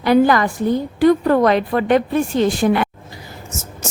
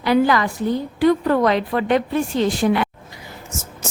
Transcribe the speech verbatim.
And lastly, to provide for depreciation and